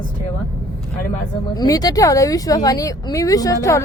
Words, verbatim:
ठेवा आणि माझं मत मी तर ठेवलाय विश्वास आणि मी विश्वास ठेवला